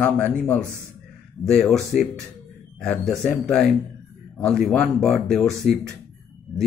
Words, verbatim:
Some animals they worshipped. At the same time, only one god they worshipped.